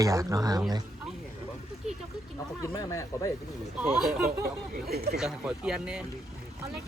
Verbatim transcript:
อยากเนาะหามเลยเอาขอกินมากแม่ขอไปอยากกินอีกโอ้โหขอเปลี่ยนเนี่ย